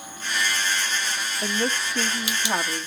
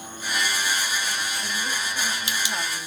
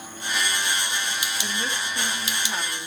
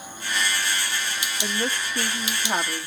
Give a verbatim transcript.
In this species pattern,